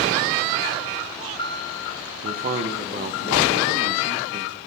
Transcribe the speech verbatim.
Before we get